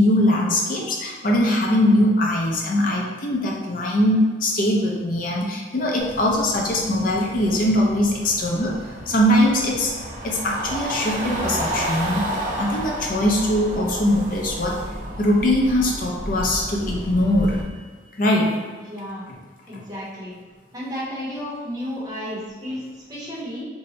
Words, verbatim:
new landscapes, but in having new eyes. And I think that line stayed with me. And you know, it also suggests novelty isn't always external. Sometimes it's it's actually a shift in perception. I think the choice to also notice what routine has taught to us to ignore, right? Yeah, exactly. And that idea of new eyes feels especially